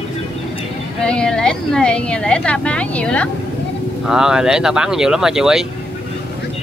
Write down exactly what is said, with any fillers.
Rồi ngày lễ này ngày lễ ta bán nhiều lắm. Ờ, ngày lễ ta bán nhiều lắm hả chị Quy?